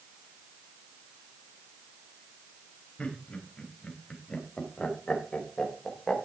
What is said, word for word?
(no speech)